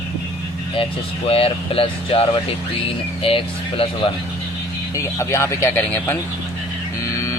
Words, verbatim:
X square plus चार बटे तीन एक्स प्लस वन। ठीक है, अब यहाँ पे क्या करेंगे अपन,